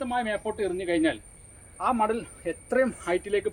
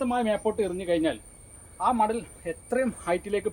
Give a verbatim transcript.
ശക്തമായ മേപ്പോട്ട് എറിഞ്ഞു കഴിഞ്ഞാൽ ആ മടൽ എത്രയും ഹൈറ്റിലേക്ക്